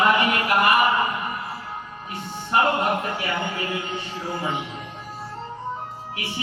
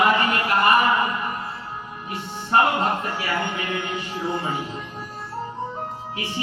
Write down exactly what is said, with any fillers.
जी ने कहा कि सब भक्त क्या है मेरे लिए शिरोमणि है। किसी